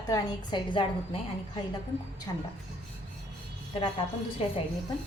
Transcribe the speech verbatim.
तर आणि एक साईड जाड होत नाही आणि खायला पण खूप छान लागतं. तर आता आपण दुसऱ्या साईडने पण